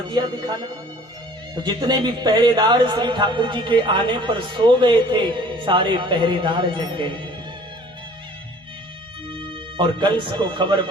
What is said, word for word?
दिया दिखाना। तो जितने भी पहरेदार श्री ठाकुर जी के आने पर सो गए थे, सारे पहरेदार जग गए और कंस को खबर